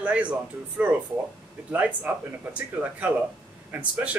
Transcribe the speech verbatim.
laser onto a fluorophore, it lights up in a particular color, and special